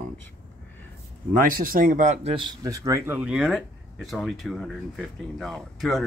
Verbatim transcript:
Nicest thing about this, this great little unit, it's only two hundred fifteen dollars.